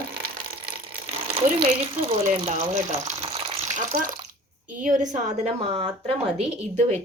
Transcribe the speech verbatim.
ഒരു മെഴുക്ക് പോലെ ഉണ്ടാവും കേട്ടോ. അപ്പം ഈ ഒരു സാധനം മാത്രം മതി ഇത്